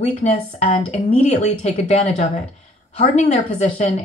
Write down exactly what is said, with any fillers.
weakness and immediately take advantage of it, hardening their position